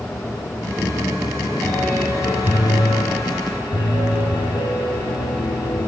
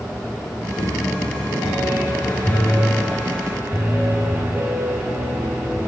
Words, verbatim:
(no speech)